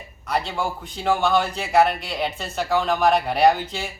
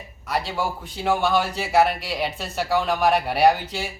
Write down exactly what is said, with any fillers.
આજે બહુ ખુશીનો માહોલ છે કારણ કે એડસેન્સ અકાઉન્ટ અમારા ઘરે આવ્યું છે